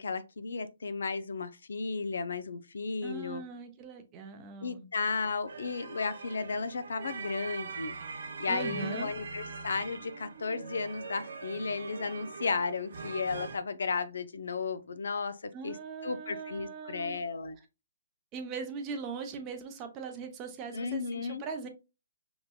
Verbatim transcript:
que ela queria ter mais uma filha, mais um filho Ai, que e legal. tal, e a filha dela já estava grande. E aí no Aham. aniversário de quatorze anos da filha, eles anunciaram que ela estava grávida de novo. Nossa, eu fiquei super feliz por Ah. ela. E mesmo de longe, mesmo só pelas redes sociais, você se sentiu Uhum. presente.